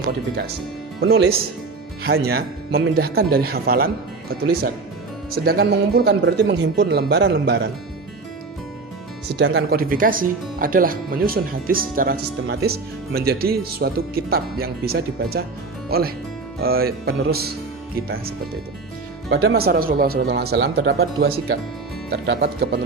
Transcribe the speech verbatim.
kodifikasi. Menulis hanya memindahkan dari hafalan ke tulisan. Sedangkan mengumpulkan berarti menghimpun lembaran-lembaran. Sedangkan kodifikasi adalah menyusun hadis secara sistematis menjadi suatu kitab yang bisa dibaca oleh e, penerus kita seperti itu. Pada masa Rasulullah shallallahu alaihi wasallam terdapat dua sikap. Terdapat kepenulisan